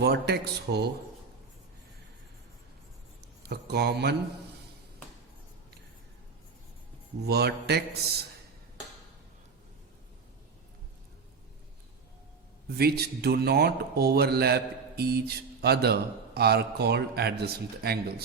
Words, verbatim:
Vertex हो a common vertex which do not overlap each other are called adjacent angles.